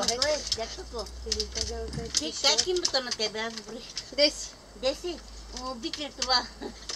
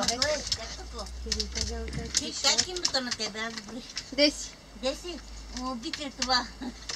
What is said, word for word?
Каким бутоном тебе? Десять. Десять? Убить ли това?